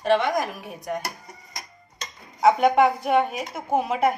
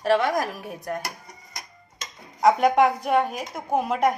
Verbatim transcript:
रवा घालून घ्यायचा आहे। आपला पाक जो आहे तो कोमट आहे।